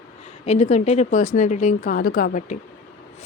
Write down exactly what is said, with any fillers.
ఎందుకంటే ఇది personal reading కాదు కాబట్టి.